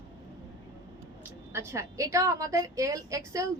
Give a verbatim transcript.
আচ্ছা, এটাও আমাদের এল এক্সেল